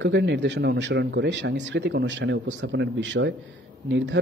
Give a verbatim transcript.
শিক্ষকের নির্দেশনা অনুসরণ করে সাংস্কৃতিক অনুষ্ঠানে উপস্থাপনের বিষয় নির্ধারণ